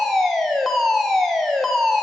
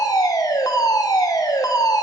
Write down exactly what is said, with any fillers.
(no speech)